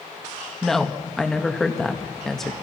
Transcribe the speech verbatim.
No, I never heard that, answered